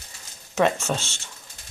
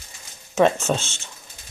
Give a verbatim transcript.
breakfast.